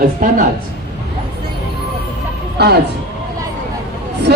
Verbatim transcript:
असतानाच आज